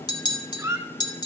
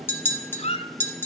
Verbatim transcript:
(no speech)